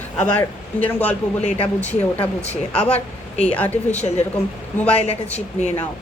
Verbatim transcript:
আবার যেরকম গল্প বলে এটা বুঝিয়ে ওটা বুঝিয়ে, আবার এই আর্টিফিশিয়াল যেরকম মোবাইল একটা চিপ নিয়ে নাও,